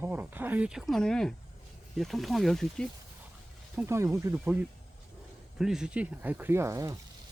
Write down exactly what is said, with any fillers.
봐봐라. 다 이게 조그만해. 이제 통통하게 열 수 있지? 통통하게 물줄도 벌리, 불릴 수 있지? 아이, 그래야.